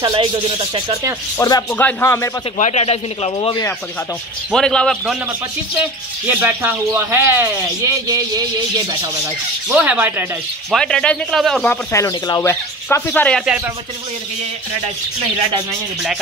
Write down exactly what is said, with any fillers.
चलो एक दो दिनों तक चेक करते हैं। और मैं आपको गाइस हाँ मेरे पास एक व्हाइट रेड भी निकला हुआ, वो भी मैं आपको दिखाता हूँ। वो निकला हुआ है ड्रोन नंबर पच्चीस पे, ये बैठा हुआ है, ये ये ये ये ये बैठा हुआ है गाइस, वो है white red eyes. White red eyes निकला हुआ है और वहाँ पर फैलो निकला हुआ है। काफी सारे यार प्यारे प्यारे बच्चे निकले, ये रेड आइज नहीं, रेड आइज नहीं है, ब्लैक